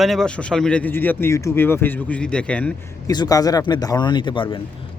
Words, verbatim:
বা সোশ্যাল মিডিয়াতে যদি আপনি ইউটিউবে বা ফেসবুকে যদি দেখেন কিছু কাজের আপনি ধারণা নিতে পারবেন।